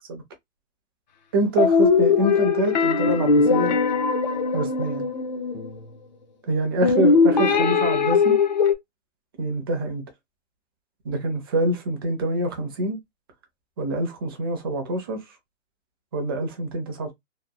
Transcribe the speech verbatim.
سبق. امتى خذت امتى انتهت الدولة العباسية رسميا؟ يعني آخر آخر خليفة عباسي انتهى امتى؟ ده كان في ألف ميتين تمانية وخمسين ولا ألف خمسمية وسبعتاشر ولا ألف ميتين تسعة وتلاتين؟